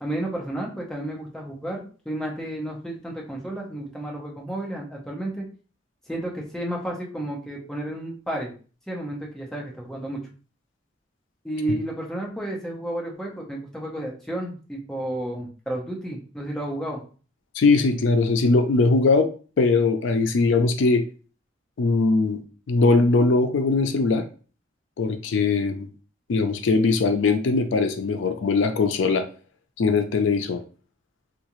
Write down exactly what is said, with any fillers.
A mí en lo personal, pues también me gusta jugar. Soy más de, no soy tanto de consolas, me gustan más los juegos móviles actualmente. Siento que sí es más fácil como que poner en un pare, sí, al momento de que ya sabes que estás jugando mucho. Y en lo personal, pues he jugado varios juegos, me gustan juegos de acción, tipo Call of Duty, no sé si lo has jugado. Sí, sí, claro, o sea, sí lo, lo he jugado, pero ahí sí digamos que mm, no, no lo juego en el celular, porque digamos que visualmente me parece mejor como en la consola y en el televisor.